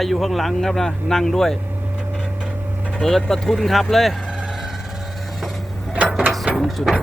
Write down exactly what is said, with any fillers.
อยู่ข้างหลังครับนะนั่งด้วยเปิดประทุนขับเลย ศูนย์จุด